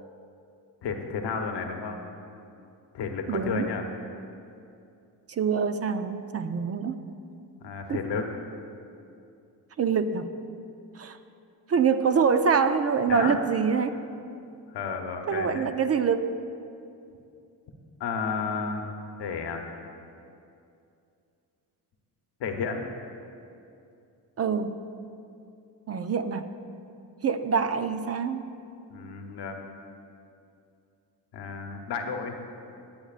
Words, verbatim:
Thể thể thao rồi này đúng không? Thể lực có chưa nhỉ? Chưa, sao giải nhiều nữa? À, thể lực. Thể lực nào? Hình như có rồi sao nhưng lại nói lực gì đấy? Ờ rồi. Thế gọi là cái gì lực? À, để thể hiện. Ừ. Thể hiện à? Hiện đại sao? Ừ, được. À, đại đội.